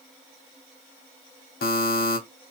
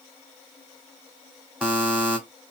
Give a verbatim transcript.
(no speech)